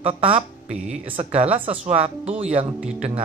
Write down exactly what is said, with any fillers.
Tetapi segala sesuatu yang didengar